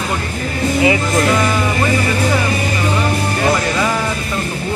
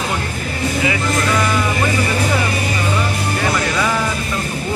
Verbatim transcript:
Un poquito. Eh, está bueno, en realidad, la verdad, que hay variedad, están los